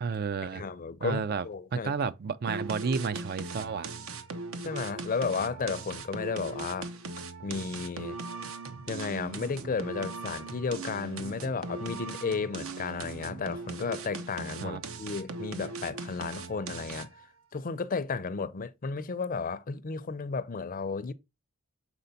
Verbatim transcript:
เอออ่าแบบก็เออแบบงงใช่ มันก็แบบ my body my choice ก็ว่ะใช่ไหมแล้วแบบว่าแต่ละคนก็ไม่ได้แบบว่ามียังไงอ่ะไม่ได้เกิดมาจากสถานที่เดียวกันไม่ได้แบบว่ามีดีเอ็นเอเหมือนกันอะไรเงี้ยแต่ละคนก็แบบแตกต่างกันหมดครับที่มีแบบแปดพันล้านคนอะไรเงี้ยทุกคนก็แตกต่างกันหมดไม่มันไม่ใช่ว่าแบบว่าเอ้ยมีคนนึงแบบเหมือนเรายิบ